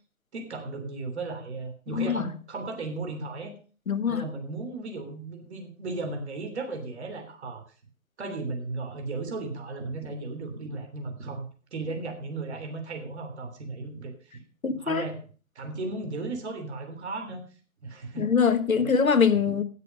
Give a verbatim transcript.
tiếp cận được nhiều, với lại ờ, nhiều Đúng khi rồi, mình không có tiền mua điện thoại ấy, đúng nên rồi, là mình muốn, ví dụ bi- bi- bây giờ mình nghĩ rất là dễ là ờ, có gì mình gọi giữ số điện thoại là mình có thể giữ được liên lạc, nhưng mà không, khi đến gặp những người đó em mới thay đổi hoàn toàn suy nghĩ luôn, kiểu chính hóa xác. ra thậm chí muốn giữ cái số điện thoại cũng khó nữa. Đúng rồi, những thứ mà mình